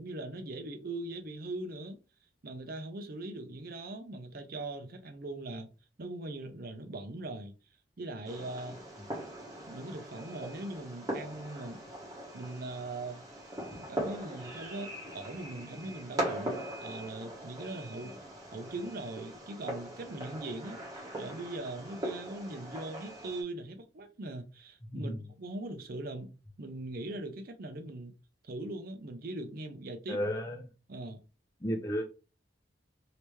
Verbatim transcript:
như là nó dễ bị ương, dễ bị hư nữa, mà người ta không có xử lý được những cái đó mà người ta cho khách ăn luôn, là nó cũng coi như là nó bẩn rồi. Với lại uh, những cái thực phẩm là nếu như mình ăn mà mình uh, cảm thấy mình không có ổn thì mình cảm thấy mình đau bụng, uh, là những cái đó là hậu, hậu chứng rồi. Chứ còn cách mình nhận diện á, rồi bây giờ nó ghê quá, nhìn vô thấy tươi nè, thấy bắt mắt nè, mình cũng không có thực sự là mình nghĩ ra được cái cách nào để mình thử luôn á, mình chỉ được nghe một vài tiếp. Ờ, ờ. Như từ